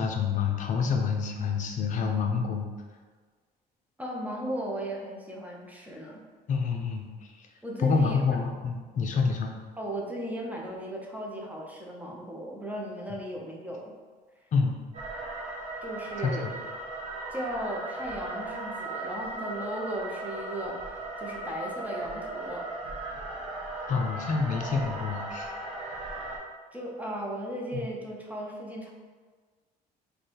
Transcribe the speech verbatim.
那种吗？桃什么很喜欢吃，还有芒果。哦，芒果我也很喜欢吃呢。嗯嗯嗯。不过芒我自己，果，嗯，你说你说。哦，我自己也买到了一个超级好吃的芒果，我不知道你们那里有没有，嗯，就叫啥？是叫太阳之子，然后它的 logo 是一个就是白色的羊驼。好像没见过。就啊，我们最近就超附近超。